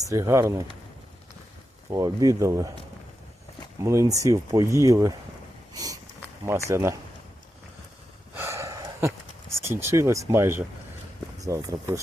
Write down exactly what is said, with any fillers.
Гарно пообідали, млинців поїли, масляна скінчилась майже, завтра прийшла.